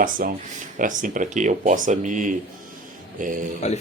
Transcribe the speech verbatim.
ação, assim, para que eu possa me é,